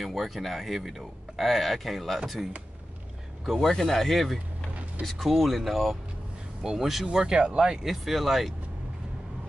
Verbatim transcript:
been working out heavy though. I I can't lie to you. Cause working out heavy is cool and all, but once you work out light, it feel like